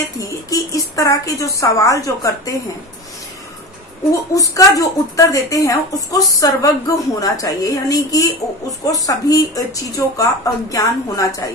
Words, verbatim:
थी कि इस तरह के जो सवाल जो करते हैं वो उसका जो उत्तर देते हैं उसको सर्वज्ञ होना चाहिए, यानी कि उसको सभी चीजों का ज्ञान होना चाहिए।